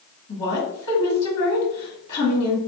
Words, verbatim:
"What?" said Mister Bird, coming in